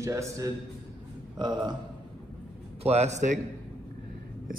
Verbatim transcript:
Suggested uh, plastic.